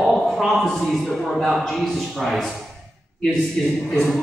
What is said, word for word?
all prophecies that were about Jesus Christ is, is, is